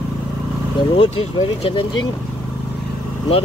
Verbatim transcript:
The road is very challenging.